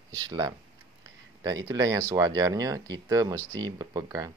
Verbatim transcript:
Islam. Dan itulah yang sewajarnya kita mesti berpegang